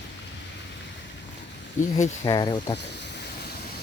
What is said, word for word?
І гейхери отак